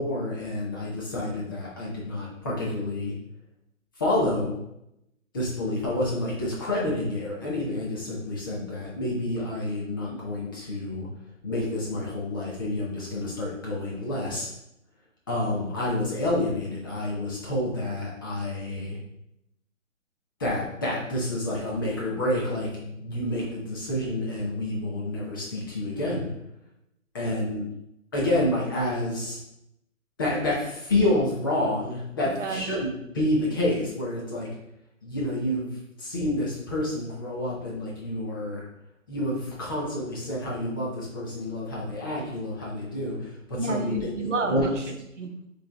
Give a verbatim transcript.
more, and I decided that I did not particularly follow this belief. I wasn't like discrediting it or anything. I just simply said that maybe I'm not going to make this my whole life. Maybe I'm just going to start going less. Um, I was alienated. I was told that I that that this is like a make or break. Like, you make the decision, and we will never speak to you again. And again, like, as that that feels wrong. That Yeah. shouldn't be the case. Where it's like, you know, you've seen this person grow up, and like you are you have constantly said how you love this person, you love how they act, you love how they do, but Yeah, you, suddenly you love what once you, you